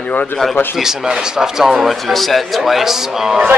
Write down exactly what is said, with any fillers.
You want to do the question? A decent amount of stuff. Dalman went through the set twice. Um,